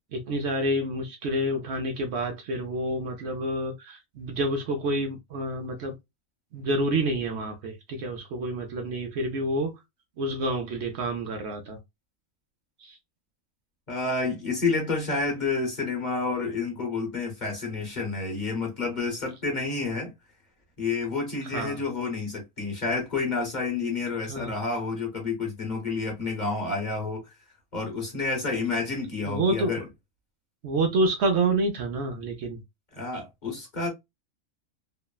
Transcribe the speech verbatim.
इतनी सारी मुश्किलें उठाने के बाद फिर वो मतलब जब उसको कोई अ, मतलब जरूरी नहीं है वहां पे, ठीक है, उसको कोई मतलब नहीं है, फिर भी वो उस गांव के लिए काम कर रहा था। आ, इसीलिए तो शायद सिनेमा और इनको बोलते हैं फैसिनेशन है ये, मतलब सत्य नहीं है। ये वो चीजें हैं हाँ जो हो नहीं सकती। शायद कोई नासा इंजीनियर वैसा हाँ। रहा हो जो कभी कुछ दिनों के लिए अपने गांव आया हो, और उसने ऐसा इमेजिन किया हो वो कि तो अगर वो तो उसका गांव नहीं था ना, लेकिन आ, उसका